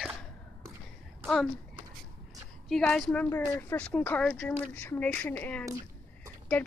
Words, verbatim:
Um, do you guys remember Frisk and Car, Dream of Determination, and